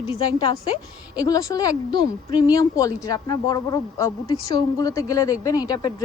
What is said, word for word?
ডিজাইনটা আছে এগুলো আসলে একদম প্রিমিয়াম কোয়ালিটির। আপনার বড় বড় বুটিক শোরুমগুলোতে গেলে দেখবেন এই টাইপের